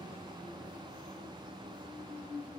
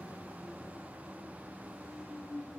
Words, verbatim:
(no speech)